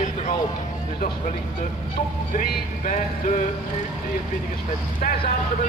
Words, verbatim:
Al. Dus dat is wellicht de top drie bij de U drieëntwintigers met Thijs aan te